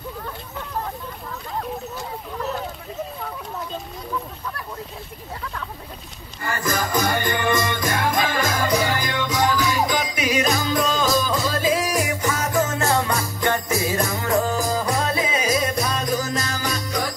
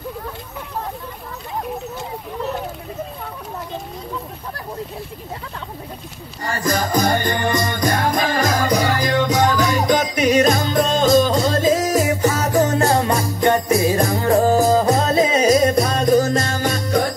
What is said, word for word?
कति राम्रो होले फागुनमा, कति राम्रो होले फागुनमा।